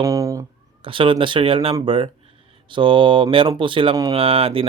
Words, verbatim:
kasunod na serial number. So meron po silang mga